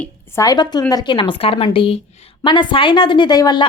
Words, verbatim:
సాయి భక్తులందరికీ నమస్కారం అండి. మన సాయినాథుని దయ వల్ల